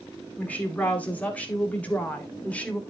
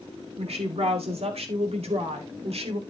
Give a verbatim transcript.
When she rouses up, she will be dry, and she will